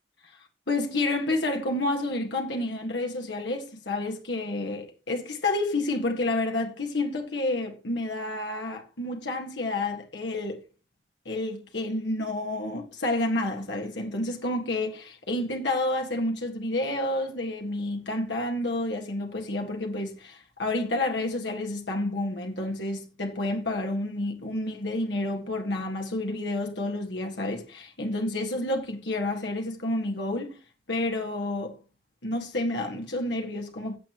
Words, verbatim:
Pues quiero empezar como a subir contenido en redes sociales, sabes que es que está difícil porque la verdad que siento que me da mucha ansiedad el, el que no salga nada, ¿sabes? Entonces como que he intentado hacer muchos videos de mí cantando y haciendo poesía porque pues ahorita las redes sociales están boom, entonces te pueden pagar un, mi- un mil de dinero por nada más subir videos todos los días, ¿sabes? Entonces eso es lo que quiero hacer, ese es como mi goal, pero no sé, me da muchos nervios, como